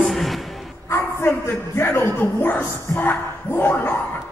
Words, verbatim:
I'm from the ghetto, the worst part. Oh, Lord.